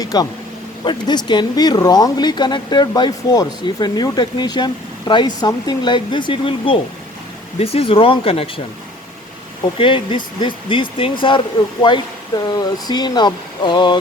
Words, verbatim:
come. But this can be wrongly connected by force. If a new technician tries something like this, it will go. This is wrong connection. Okay, this, this, these things are quite uh, seen uh, uh,